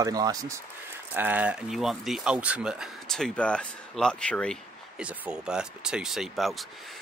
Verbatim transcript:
driving licence uh, and you want the ultimate two berth luxury, is a four berth but two seat belts,